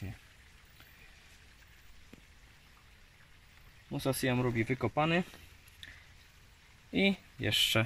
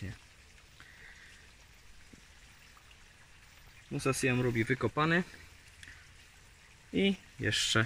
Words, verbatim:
Musasy ją robi wykopany i jeszcze